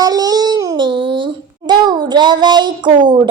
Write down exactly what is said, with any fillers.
நீ இந்த உறவை கூட